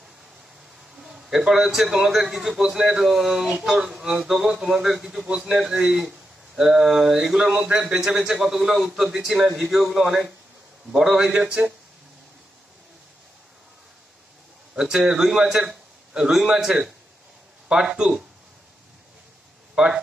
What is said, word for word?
এরপরে হচ্ছে তোমাদের কিছু প্রশ্নের উত্তর দেবো। তোমাদের কিছু প্রশ্নের এই এইগুলোর মধ্যে বেছে বেছে কতগুলো উত্তর দিচ্ছি, না ভিডিওগুলো অনেক বড় হয়ে যাচ্ছে। হচ্ছে রুই মাছের রুই মাছের পার্ট টু পার্ট